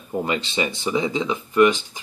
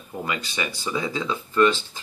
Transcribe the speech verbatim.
all makes sense. So they're, they're the first three.